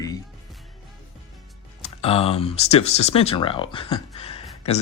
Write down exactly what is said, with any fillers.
um, stiff suspension route.